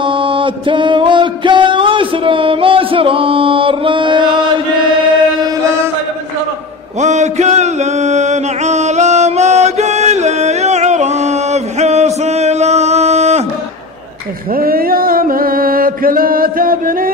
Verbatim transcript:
توكل واسلم اسرار رياجيل وكل على ما قيل يعرف حصله خيامك لا تبني